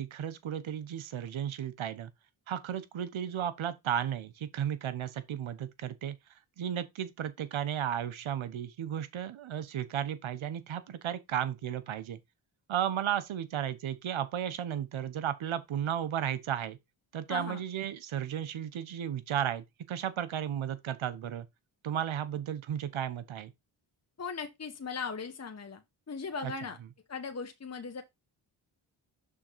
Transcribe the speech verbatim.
ही खरंच कुठेतरी जी सर्जनशीलता आहे ना, हा खरंच कुठेतरी जो आपला ताण आहे, ही कमी करण्यासाठी मदत करते. जी नक्कीच प्रत्येकाने आयुष्यामध्ये ही गोष्ट अ, स्वीकारली पाहिजे आणि त्याप्रकारे काम केलं पाहिजे. अ, मला असं विचारायचं आहे, की अपयशानंतर जर आपल्याला पुन्हा उभं राहायचं आहे, तर हां, हां. त्यामध्ये जे सर्जनशीलतेचे जे विचार आहेत, हे कशाप्रकारे मदत करतात बरं? तुम्हाला ह्याबद्दल तुमचे काय मत आहे? हो, नक्कीच मला आवडेल सांगायला. म्हणजे बघा अच्छा. ना, हं. एखाद्या गोष्टीमध्ये जर